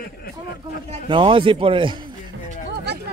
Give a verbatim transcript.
No, sí, por...